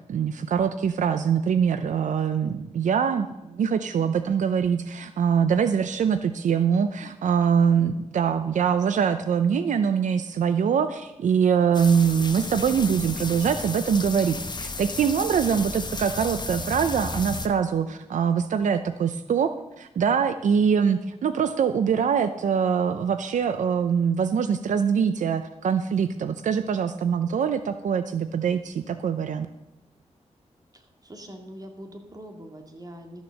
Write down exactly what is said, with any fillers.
в короткие фразы. Например, я не хочу об этом говорить, давай завершим эту тему. Да, я уважаю твое мнение, но у меня есть свое, и мы с тобой не будем продолжать об этом говорить. Таким образом, вот эта такая короткая фраза, она сразу выставляет такой стоп, да, и ну, просто убирает вообще возможность развития конфликта. Вот скажи, пожалуйста, могло ли такое тебе подойти, такой вариант? Слушай, ну я буду пробовать, я не